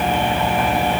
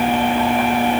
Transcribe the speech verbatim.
(no speech)